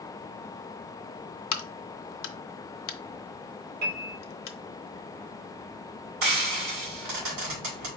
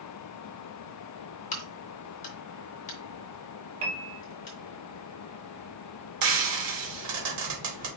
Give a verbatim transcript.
(no speech)